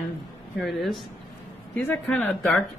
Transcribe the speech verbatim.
And here it is. These are kind of dark